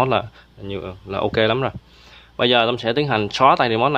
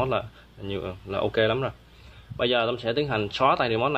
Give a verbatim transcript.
là như là ok lắm rồi. Bây giờ Tâm sẽ tiến hành xóa tay remote này.